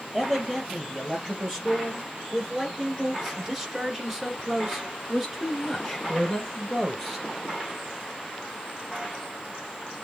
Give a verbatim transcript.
Evidently, the electrical storm, with lightning bolts discharging so close, was too much for the ghost.